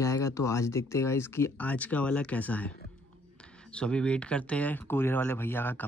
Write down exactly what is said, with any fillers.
आएगा। तो आज देखते हैं गाइस कि आज का वाला कैसा है। सो अभी वेट करते हैं कुरियर वाले भैया का।